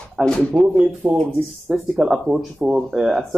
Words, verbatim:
and improvement for this statistical approach for uh,